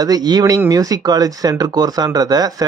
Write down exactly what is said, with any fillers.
அது evening music college centre கோர்ஸான்றத